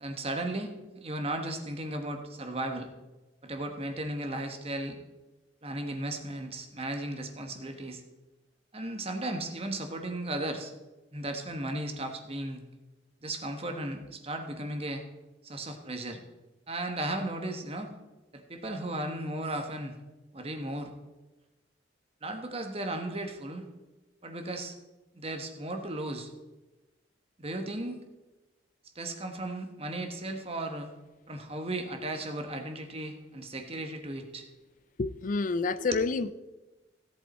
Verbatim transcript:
And suddenly, you are not just thinking about survival, but about maintaining a lifestyle, planning investments, managing responsibilities, and sometimes even supporting others. And that's when money stops being just comfort and start becoming a source of pressure. And I have noticed, you know, that people who earn more often worry more, not because they're ungrateful, but because there's more to lose. Do you think stress comes from money itself or from how we attach our identity and security to it? Hmm, that's a really